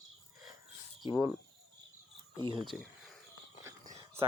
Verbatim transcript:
কি বল ই হয়েছে